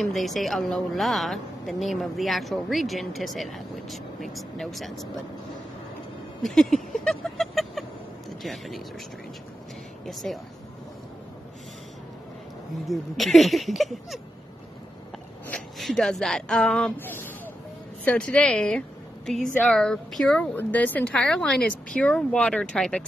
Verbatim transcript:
They say Alola, the name of the actual region, to say that, which makes no sense, but... The Japanese are strange. Yes, they are. She does that. Um, so today, these are pure, this entire line is pure water type,